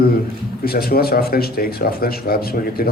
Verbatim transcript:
que ça soit sur la French Tech, sur la French Fab, sur les